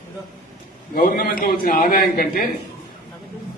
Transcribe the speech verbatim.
government లో వచ్చిన ఆదాయం కంటే